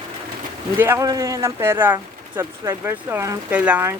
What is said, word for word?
Hindi ako nangyayari ng pera. Subscribers lang kailangan